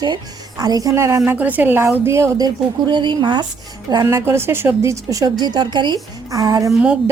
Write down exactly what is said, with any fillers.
আর এখানে রান্না করেছে লাউ দিয়ে ওদের পুকুরেরই মাছ রান্না করেছে, সবজি সবজি তরকারি আর মুগ